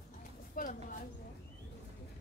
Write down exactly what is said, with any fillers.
Pas la vraie.